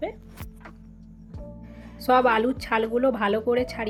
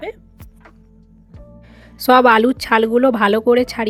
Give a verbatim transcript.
সব আলুর ছালগুলো ভালো করে ছাড়িয়ে